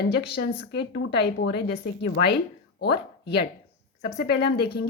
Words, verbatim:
Conjunctions के to type हो रहे हैं, जैसे कि वाइल और येट। सबसे पहले हम देखेंगे